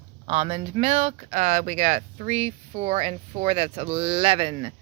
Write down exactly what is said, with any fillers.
Almond milk, uh, we got three, four, and four. That's eleven.